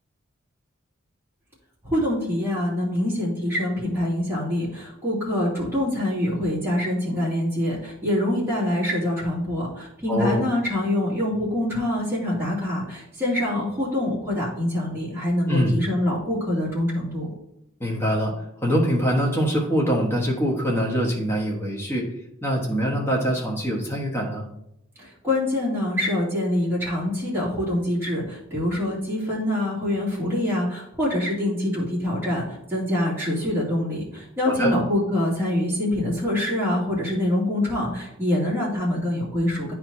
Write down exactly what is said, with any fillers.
互动体验啊，能明显提升品牌影响力。顾客主动参与会加深情感链接，也容易带来社交传播。品牌哦，呢，常用用户共创、现场打卡、线上互动扩大影响力，还能够提嗯，升老顾客的忠诚度。明白了。很多品牌呢重视互动，但是顾客呢热情难以回续。那怎么样让大家长期有参与感呢？关键呢是要建立一个长期的互动机制，比如说积分呐、会员福利呀、或者是定期主题挑战，增加持续的动力。邀好的，请老顾客参与新品的测试啊，或者是内容共创，也能让他们更有归属感。